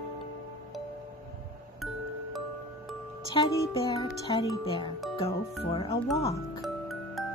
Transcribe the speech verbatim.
Teddy bear, teddy bear, go for a walk.